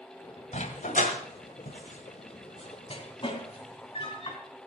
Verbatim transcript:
(no speech)